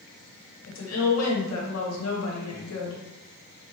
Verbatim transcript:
It's an ill wind that blows nobody any good.